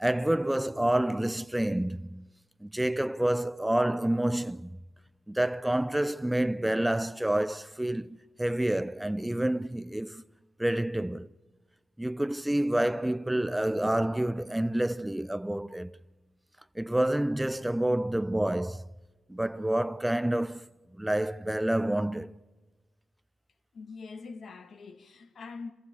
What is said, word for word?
Edward was all restraint. Jacob was all emotion. That contrast made Bella's choice feel heavier and even if predictable. You could see why people uh, argued endlessly about it. It wasn't just about the boys, but what kind of life Bella wanted. Yes, exactly. And